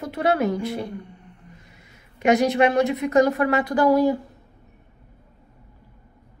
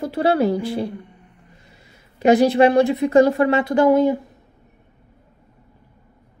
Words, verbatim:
futuramente. Uhum. Que a gente vai modificando o formato da unha.